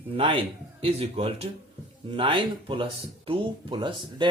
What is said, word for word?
nine is equal to nine plus two plus dash.